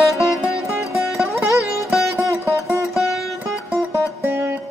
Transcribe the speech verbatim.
(no speech)